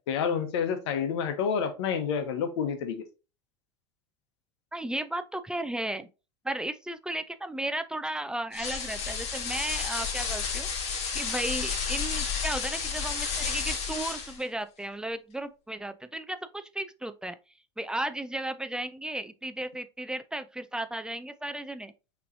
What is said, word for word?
तो यार उनसे ऐसे साइड में हटो और अपना एंजॉय कर लो पूरी तरीके से। हाँ, ये बात तो खैर है। पर इस चीज को लेके ना मेरा थोड़ा अ, अलग रहता है। जैसे मैं अ, क्या करती हूँ कि भाई इन क्या होता है ना कि जब हम इस तरीके के टूर्स पे जाते हैं, मतलब एक ग्रुप में जाते हैं, तो इनका सब कुछ फिक्स्ड होता है। भाई आज इस जगह पे जाएंगे इतनी देर से इतनी देर तक, फिर साथ आ जाएंगे सारे जने।